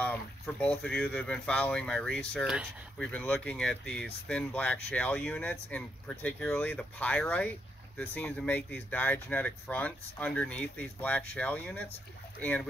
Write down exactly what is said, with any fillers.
Um, for both of you that have been following my research, we've been looking at these thin black shale units, and particularly the pyrite that seems to make these diagenetic fronts underneath these black shale units. And